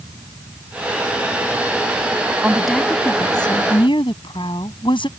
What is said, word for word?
On the deck of the vessel, near the prow, was a